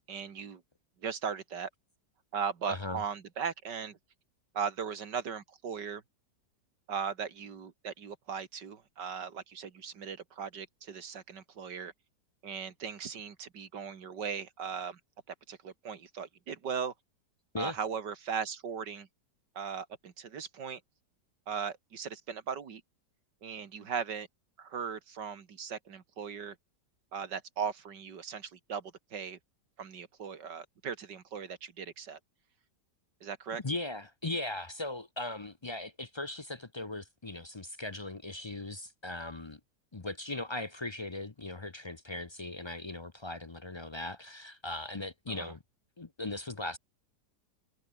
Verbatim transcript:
and you just started that. Uh, but Uh-huh. on the back end, uh, there was another employer uh, that you that you applied to. Uh, like you said, you submitted a project to the second employer, and things seemed to be going your way. Um, at that particular point, you thought you did well. Uh, Yeah. however, fast forwarding uh, up until this point, uh, you said it's been about a week, and you haven't heard from the second employer uh, that's offering you essentially double the pay from the employer uh, compared to the employer that you did accept. Is that correct? Yeah, yeah. So, um, yeah, at, at first she said that there was, you know, some scheduling issues, um, which, you know, I appreciated, you know, her transparency, and I, you know, replied and let her know that, uh, and that, you Uh-huh. know, and this was last.